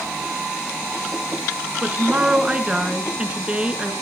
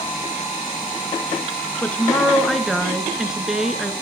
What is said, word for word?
But tomorrow I die, and today I